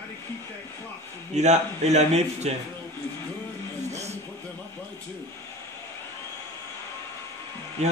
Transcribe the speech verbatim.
Il a, il a mis, putain.